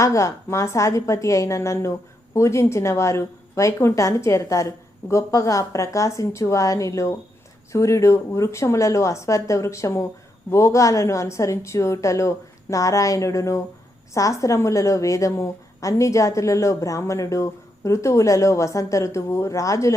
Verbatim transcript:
బాగా మాసాధిపతి అయిన నన్ను పూజించిన వారు వైకుంఠాన్ని చేరతారు. గొప్పగా ప్రకాశించువానిలో సూర్యుడు, వృక్షములలో అశ్వత్థ వృక్షము, భోగాలను అనుసరించుటలో నారాయణుడును, శాస్త్రములలో వేదము, అన్ని జాతులలో బ్రాహ్మణుడు, ఋతువులలో వసంత ఋతువు, రాజుల